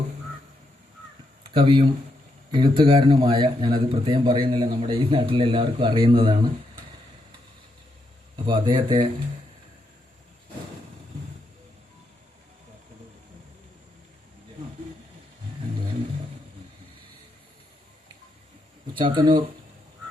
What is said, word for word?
കവിയും എഴുത്തുകാരനുമായ, ഞാനത് പ്രത്യേകം പറയുന്നില്ല, നമ്മുടെ ഈ നാട്ടിൽ എല്ലാവർക്കും അറിയുന്നതാണ്. അപ്പോൾ അദ്ദേഹത്തെ ചാത്തന്നൂർ